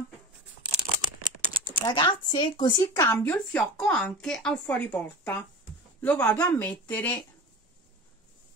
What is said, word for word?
ragazze, così cambio il fiocco anche al fuori porta. Lo vado a mettere